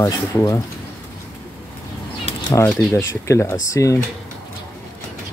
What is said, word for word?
شوفوها هاي تقدر تشكلها على السيم.